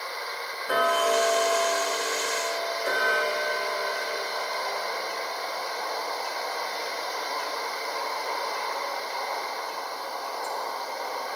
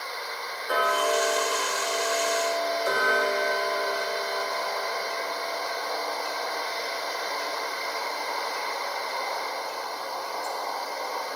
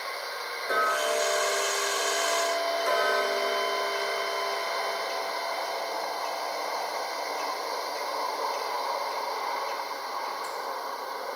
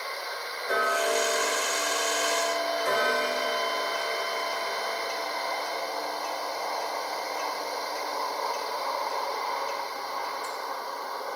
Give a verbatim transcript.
(no speech)